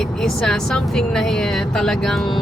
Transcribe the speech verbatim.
It is uh, something na uh, talagang